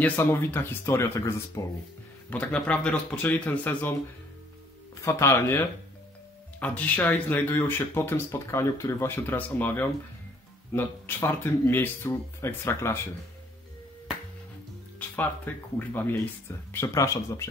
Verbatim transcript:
Niesamowita historia tego zespołu, bo tak naprawdę rozpoczęli ten sezon fatalnie, a dzisiaj znajdują się po tym spotkaniu, które właśnie teraz omawiam, na czwartym miejscu w Ekstraklasie. Czwarte kurwa miejsce. Przepraszam za przejście.